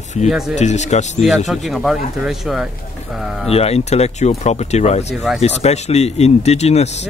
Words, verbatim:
You yes, to discuss these issues. We are talking about intellectual, uh, yeah, intellectual property, property rights, rights, especially also. indigenous